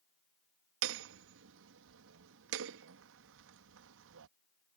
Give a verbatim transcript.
(no speech)